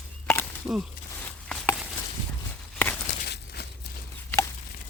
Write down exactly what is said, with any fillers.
นี่